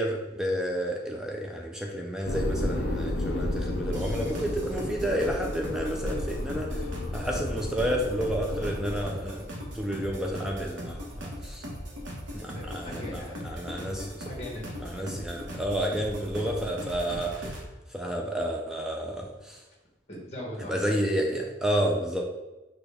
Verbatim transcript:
يعني بشكل ما زي مثلا شغلانه خدمه العملاء ممكن تبقى مفيده الى حد ما مثلا في ان انا احسن مستواي في اللغه اكتر، ان انا طول اليوم بتعامل مع مع مع, مع ناس مع ناس يعني اه اجانب في اللغه ف ف فهبقى هبقى زي يعني اه بالظبط